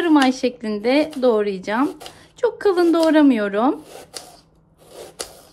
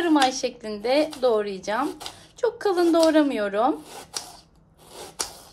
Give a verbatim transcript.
yarım ay şeklinde doğrayacağım. Çok kalın doğramıyorum.